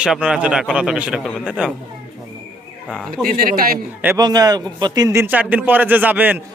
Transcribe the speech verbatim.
আপনারা যেটা করা দরকার সেটা করবেন, তাই তো? এবং তিন দিন চার দিন পরে যে যাবেন